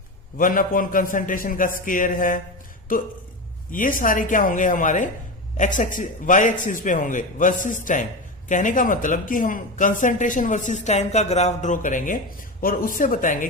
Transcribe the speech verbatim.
One upon concentration का square है। तो ये सारे क्या होंगे हमारे एक्स एक्सिस वाई एक्सिस पे होंगे वर्सेस टाइम। कहने का मतलब कि हम कंसंट्रेशन वर्सेस टाइम का ग्राफ ड्रॉ करेंगे और उससे बताएंगे